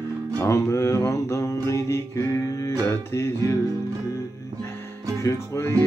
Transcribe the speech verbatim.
en me rendant ridicule à tes yeux. Je croyais